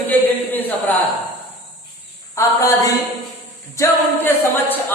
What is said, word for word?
Guilt means अपराध। अपराधी जब उनके समक्ष